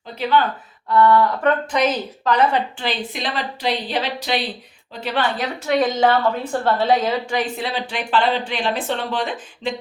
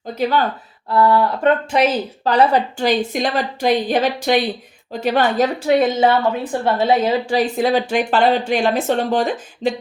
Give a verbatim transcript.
ஓகேவா? அப்புறம் ட்ரை, பலவற்றை, சிலவற்றை, எவற்றை, ஓகேவா? எவற்றை எல்லாம் அப்படின்னு சொல்லுவாங்கல்ல, எவற்றை, சிலவற்றை, பலவற்றை எல்லாமே சொல்லும்போது இந்த